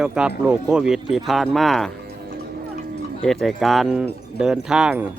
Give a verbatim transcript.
เกี่ยวกับโรคโควิดที่ผ่านมาเหตุการณ์เดินทาง